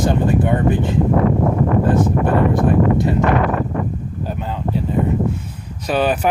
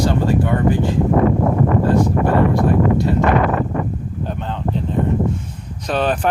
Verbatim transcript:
some of the garbage. That's, but it was like ten amount in there. So if I